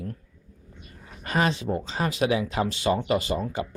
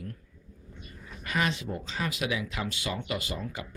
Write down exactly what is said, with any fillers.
ห้าสิบหกห้ามแสดงธรรมสองต่อสองกับ